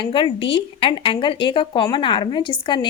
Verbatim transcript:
angle D and angle A का common arm है जिसका नेम